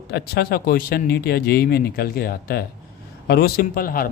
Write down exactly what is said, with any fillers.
अच्छा सा question NEET या जेई में निकल के आता है और वो सिंपल हार्मोन